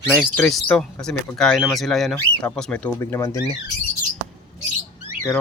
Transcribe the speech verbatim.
Na-stress to kasi may pagkain naman sila yan, no? Tapos may tubig naman din eh.